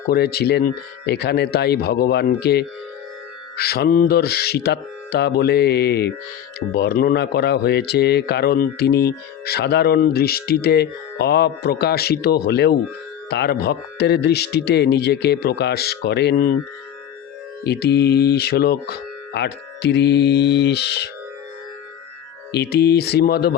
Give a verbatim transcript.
করেছিলেন এখানে, তাই ভগবানকে সন্দর্শিতাত্মা বলে বর্ণনা করা হয়েছে। কারণ তিনি সাধারণ দৃষ্টিতে অপ্রকাশিত হলেও তার ভক্তের দৃষ্টিতে নিজেকে প্রকাশ করেন। ইতি শ্লোক আটত্রিশ। ইতি শ্রীমদ্